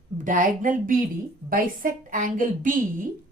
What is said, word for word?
diagonal B D bisect angle B E